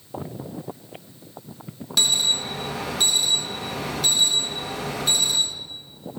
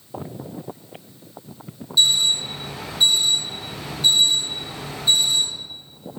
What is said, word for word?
(no speech)